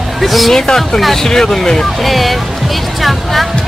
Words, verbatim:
Niye taktın? Düşürüyordun beni. Ee, bir çanta